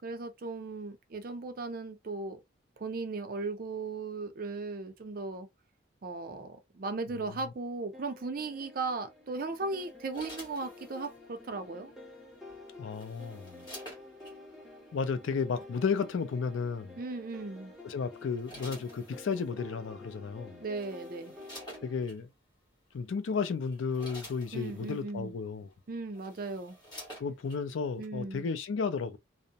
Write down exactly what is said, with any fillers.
그래서 좀 예전보다는 또 본인의 얼굴을 좀 더 어 마음에 음. 들어하고 그런 분위기가 또 형성이 되고 있는 것 같기도 하고 그렇더라고요. 아. 맞아요. 되게 막 모델 같은 거 보면은 음음. 이제 막 그 뭐라 하죠? 그 빅사이즈 모델이라나 그러잖아요. 네 네. 되게 좀 뚱뚱하신 분들도 이제 이 모델로 음음음. 나오고요. 음 맞아요. 그거 보면서 어 음. 되게 신기하더라고요.